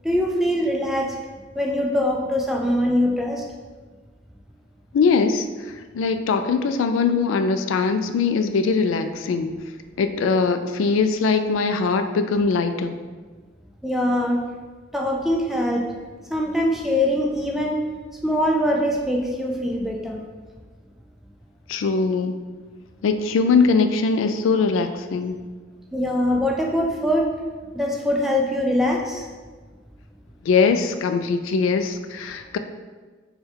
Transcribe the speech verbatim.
Do you feel relaxed when you talk to someone you trust? Yes, like talking to someone who understands me is very relaxing. It uh, feels like my heart become lighter. Yeah, talking helps. Sometimes sharing even small worries makes you feel better. True. Like human connection is so relaxing. Yeah, what about food? Does food help you relax? Yes, completely yes.